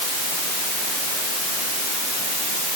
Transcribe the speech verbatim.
(no speech)